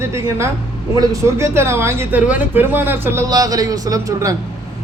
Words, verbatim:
உங்களுக்கு சொர்க்கத்தை நான் வாங்கி தருவேன்னு பெருமானார் ஸல்லல்லாஹு அலைஹி வஸல்லம் சொல்றாங்க.